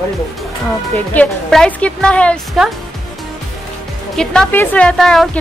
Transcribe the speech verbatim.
Okay, price कितना है इसका? कितना पीस रहता है और